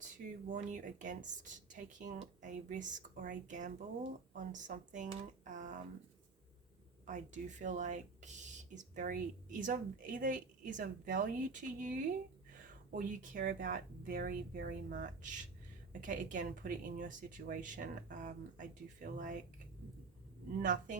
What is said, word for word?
to warn you against taking a risk or a gamble on something um, I do feel like is very is of either is of value to you or you care about very, very much. Okay, again, put it in your situation. Um, I do feel like nothing